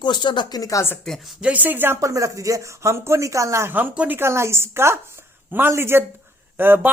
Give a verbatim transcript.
Question रख के निकाल सकते हैं। जैसे एग्जांपल में रख दीजिए, हमको निकालना है हमको निकालना है इसका मान लीजिए